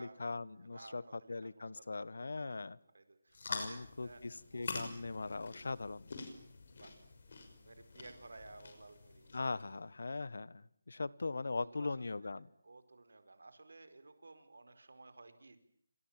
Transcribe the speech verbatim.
আলী খান, নুসরাত ফাতে Ali Khan sir, হ্যাঁ? "हमको किसके गम ने मारा" অসাধারণ। বাহ! very প্রিয়া ঘরায়া ও লাল পরি। আহাহা! হ্যাঁ, হ্যাঁ। এসব তো মানে অতুলনীয় আসলে গান। অতুলনীয় গান। আসলে এরকম অনেক সময় হয় কি